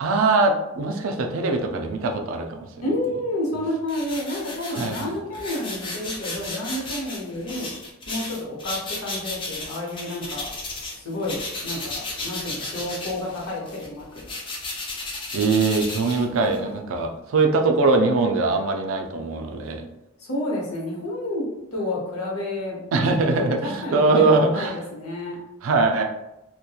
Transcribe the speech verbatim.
ああ、もしかしたらテレビとかで見たことあるかもしれない。うん、そんな感じで、なんか多分グランドキャニオンに似てるけど、グランドキャニオンよりもうちょっと丘って感じですけど、ああいうなんかすごいなんかなんていうの標高が高いテレビマーク。えー、興味深い。なんかそういったところは日本ではあんまりないと思うので。そうですね。日本とは比べ確かにないですね。はい。